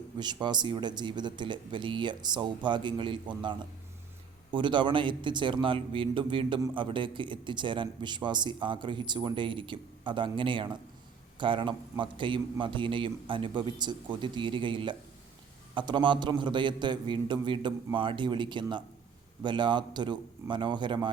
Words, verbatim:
വിശ്വാസിയുടെ ജീവിതത്തിലെ വലിയ സൗഭാഗ്യങ്ങളിൽ ഒന്നാണ്. ഒരു തവണ എത്തിച്ചേർന്നാൽ വീണ്ടും വീണ്ടും അവിടേക്ക് എത്തിച്ചേരാൻ വിശ്വാസി ആഗ്രഹിച്ചുകൊണ്ടേയിരിക്കും. അതങ്ങനെയാണ്. കാരണം മക്കയും മദീനയും അനുഭവിച്ച് കൊതി തീരുകയില്ല. അത്രമാത്രം ഹൃദയത്തെ വീണ്ടും വീണ്ടും മാടി വിളിക്കുന്ന വല്ലാത്തൊരു മനോഹരമായ